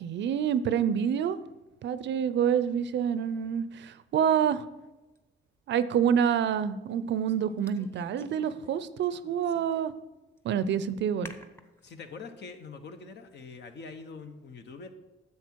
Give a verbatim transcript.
¿Qué? ¿Prime Video? Patrick, Goes, Visa... ¡Wow! Hay como una un, como un documental de los hostos. ¡Wow! Bueno, tiene sentido igual. Si te acuerdas que, no me acuerdo quién era, eh, había ido un, un youtuber